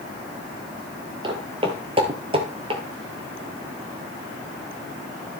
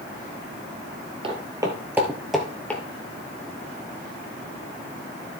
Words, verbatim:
(no speech)